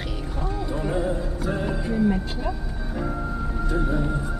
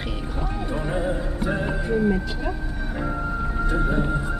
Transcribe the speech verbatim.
Très grand. Je vais le mettre là.